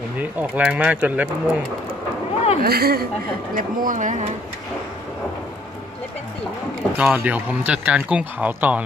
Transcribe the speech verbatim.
วันนี้ออกแรงมากจนเล็บม่วงเล็บม่วงเลยนะคะเล็บเป็นสีม่วงก็เดี๋ยวผมจัดการกุ้งเผาต่อ